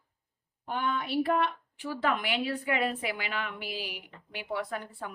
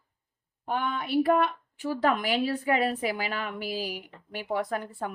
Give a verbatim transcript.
ఆహ్, ఇంకా చూద్దాం మెయిన్ న్యూస్ గైడెన్స్ ఏమైనా మీ మీ పర్సన్‌కి సం